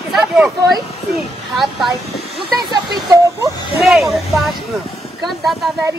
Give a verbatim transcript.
Sabe quem foi? Sim. Rapaz, não tem seu Pitoco? Tem. Candidato a vereador.